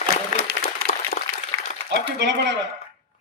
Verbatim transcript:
అట్టి గుణపడాల